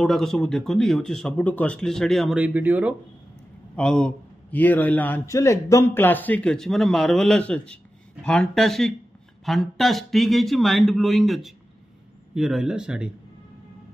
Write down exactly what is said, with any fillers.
गुड़ाक सब देखो ये हूँ सबुठ कॉस्टली शाड़ी आमर ये वीडियो आउ ये रहा आंचल एकदम क्लासिक अच्छी माने मार्वेलस अच्छी फैंटास्टिक फैंटास्टिक है माइंड ब्लोइंग अच्छी ये रहा शाड़ी